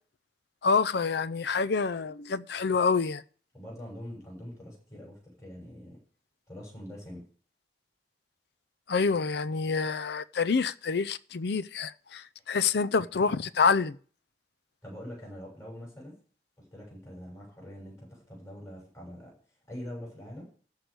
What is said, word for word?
اه فيعني حاجة بجد حلوة أوي يعني. وبرضه عندهم عندهم تراث كتير أوي في تركيا يعني، تراثهم دسم. أيوة يعني آه، تاريخ تاريخ كبير يعني، تحس إن أنت بتروح بتتعلم. طب أقول لك، أنا لو لو مثلا قلت لك أنت معاك حرية إن أنت تختار دولة في- على أي دولة في العالم،